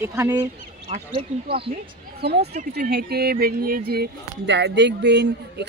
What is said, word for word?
এখানে আসলে কিন্তু আপনি সমস্ত কিছু হেঁটে বেরিয়ে যে দেখবেন